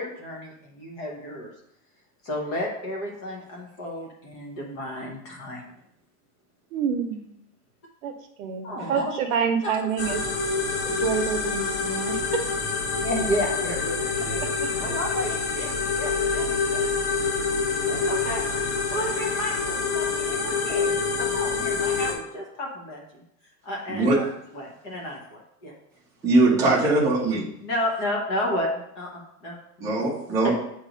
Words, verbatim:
journey and you have yours. So let everything unfold in divine timing. Hmm. That's good. Oh. I hope divine timing is greater than yeah, yeah. Uh, in, what? A nice way. in a nice way, yeah. You were talking about me? No, no, no, what? Uh-uh, no. No, no.